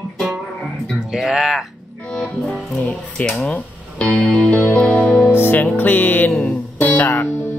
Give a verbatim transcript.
เย้นี่เสียงเสียงคลีนจาก